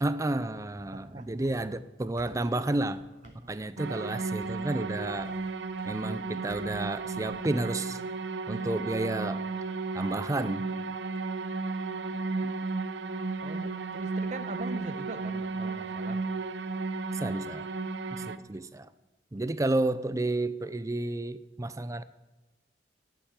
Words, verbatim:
Heeh. Jadi ada pengeluaran tambahan lah. Makanya itu kalau A C itu kan udah memang kita udah siapin harus untuk biaya tambahan. Oh, untuk listrik kan abang bisa juga kan kalau nggak salah. Bisa, bisa. Bisa, bisa. Jadi kalau untuk di di pemasangan